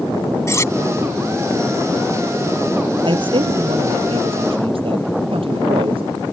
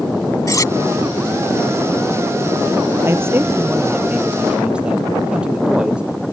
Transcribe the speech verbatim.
I think one of the things that happens that sometimes employees